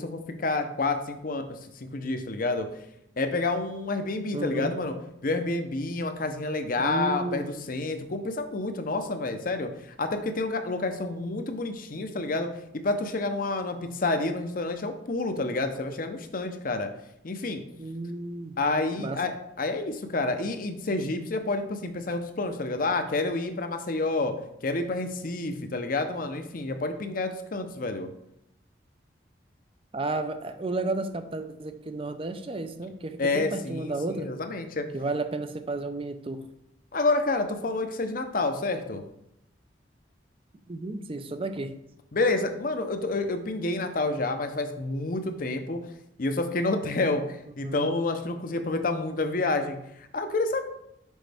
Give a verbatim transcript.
eu vou ficar quatro, cinco anos, cinco dias, tá ligado? É pegar um Airbnb, tá ligado, uhum. mano? Ver um Airbnb, uma casinha legal, uhum. perto do centro, compensa muito, nossa, velho, sério. Até porque tem locais que são muito bonitinhos, tá ligado? E pra tu chegar numa, numa pizzaria, num restaurante, é um pulo, tá ligado? Você vai chegar no instante, cara. Enfim, uhum. aí, aí, aí é isso, cara. E, e de Sergipe, você pode, tipo assim, pensar em outros planos, tá ligado? Ah, quero ir pra Maceió, quero ir pra Recife, tá ligado, mano? Enfim, já pode pingar em outros cantos, velho. Ah, o legal das capitais aqui do Nordeste é isso, né? Porque fica tão É, pertinho uma sim, da sim, outra exatamente. que É. vale a pena você fazer um mini tour. Agora, cara, tu falou aí que você é de Natal, certo? Uhum. Sim, sou daqui. Beleza, mano, eu, tô- eu, eu pinguei em Natal já, mas faz muito tempo e eu só fiquei no hotel, então acho que não consegui aproveitar muito a viagem. Ah, eu queria saber,